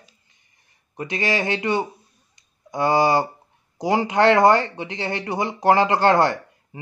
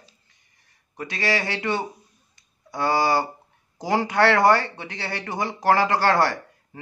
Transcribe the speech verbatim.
গতিকে হেইটো কোন ঠাইৰ হয় গতিকে হেইটো হল কৰ্ণাটকাৰ হয়